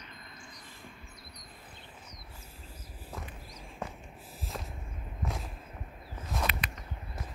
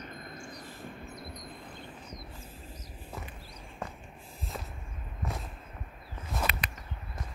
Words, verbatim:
(no speech)